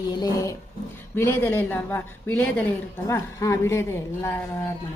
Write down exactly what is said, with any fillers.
ಎಲೆ ವಿಳೆದೆಲೆ ಇಲ್ಲ ಅಲ್ವಾ, ವಿಳೆದೆಲೆ ಇರುತ್ತಲ್ವಾ, ಹಾಂ ವಿಳೆದೆಲೆ ಎಲ್ಲರ ಮನೆ